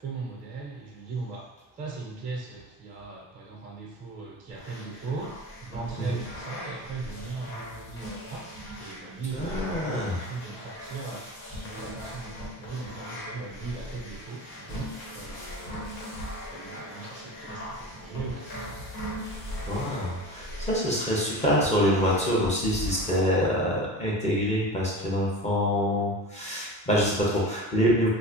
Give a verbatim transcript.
fais mon modèle et je lui dis bon bah ça c'est une pièce qui a par exemple un défaut euh, qui a tel défaut, je l'enlève comme ça et après je mets un modèle là et je lui dis euh, je vais sortir la façon de lui il a tel défaut. Ça, ce serait super sur les voitures aussi si c'était euh, intégré parce que dans le fond, ben, je sais pas trop. Les, les